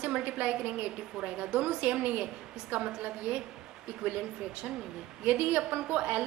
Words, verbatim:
से मल्टीप्लाई करेंगे चौरासी आएगा, दोनों सेम नहीं है, इसका मतलब ये इक्विवेलेंट फ्रैक्शन नहीं है। यदि अपन को एल